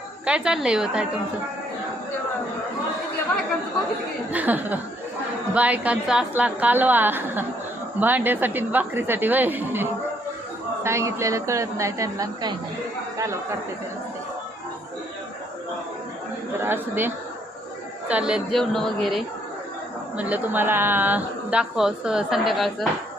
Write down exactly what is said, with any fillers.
काय चाललंय होत आहे तुमचं? बायकांचा असला कालवा भांड्यासाठी भाकरीसाठी वय सांगितलेलं कळत नाही त्यांना, काही नाही कालवा करते ते नसते. तर असू दे, चाललेत जेवण वगैरे. म्हणलं तुम्हाला दाखवावं संध्याकाळचं